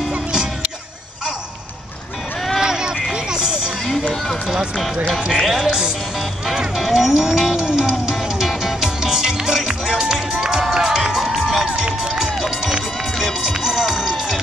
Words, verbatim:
Классно, загадки.